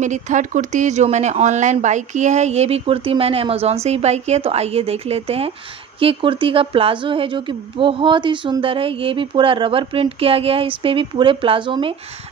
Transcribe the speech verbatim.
मेरी थर्ड कुर्ती जो मैंने ऑनलाइन बाई की है, ये भी कुर्ती मैंने अमेज़ॉन से ही बाई की है। तो आइए देख लेते हैं। ये कुर्ती का प्लाज़ो है जो कि बहुत ही सुंदर है। ये भी पूरा रबर प्रिंट किया गया है, इस पर भी पूरे प्लाज़ो में